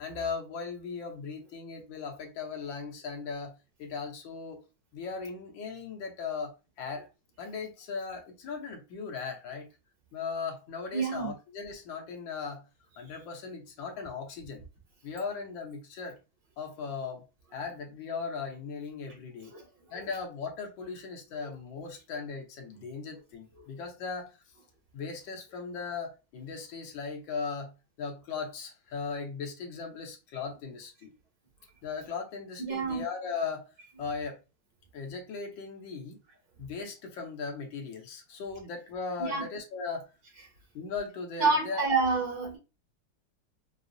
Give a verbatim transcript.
and uh, while we are breathing it will affect our lungs, and uh, it also we are inhaling that uh, air, and it's uh, it's not a pure air, right? Uh, nowadays the Yeah. oxygen is not in uh, one hundred percent, it's not an oxygen. We are in the mixture of uh, air that we are uh, inhaling every day. And uh, water pollution is the most, and it's a danger thing because the wastes from the industries like uh, the cloths. Uh, like best example is cloth industry. The cloth industry, they Yeah. are uh, uh, ejaculating the waste from the materials. So that uh, Yeah. that is uh, involved to the Not they are, uh,